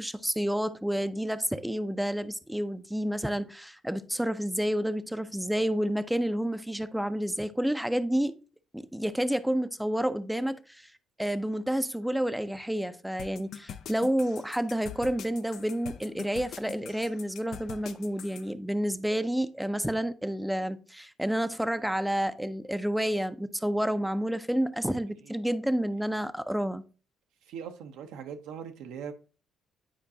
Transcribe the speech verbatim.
الشخصيات، ودي لابسة إيه وده لابس إيه، ودي مثلًا بتتصرّف إزاي وده بيتصرّف إزاي، والمكان اللي هُم فيه شكله عامل إزاي، كل الحاجات دي يكاد يكون متصوّرة قدّامك آآ بمنتهى السهولة والأريحية، فيعني لو حد هيقارن بين ده وبين القراية، فلأ القراية بالنسبة له هتبقى مجهود، يعني بالنسبة لي آآ مثلًا ال إن أنا أتفرّج على ال الرواية متصوّرة ومعمولة فيلم أسهل بكتير جدًا من إن أنا أقراها. في أصلًا دلوقتي حاجات ظهرت اللي هي